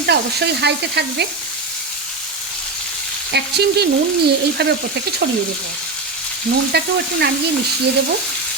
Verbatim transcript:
এটা অবশ্যই হাইতে থাকবে। এক চিমটি নুন নিয়ে এইভাবে ওপর থেকে ছড়িয়ে দেবো। নুনটাকেও একটু নাড়িয়ে মিশিয়ে দেবো।